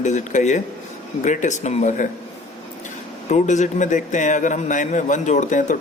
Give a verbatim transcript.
Digit का ये greatest number है। टू डिजिट में देखते हैं, अगर हम नाइन में वन जोड़ते हैं तो